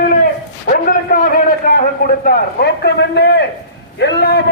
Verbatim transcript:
உங்களுக்காக எனக்காக கொடுத்தார். நோக்கம் என்ன? எல்லா